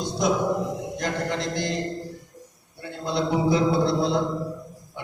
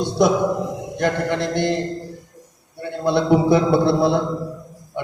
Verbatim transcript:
पुस्तक या ठिकाणी मी मला कुंकर बकरवाला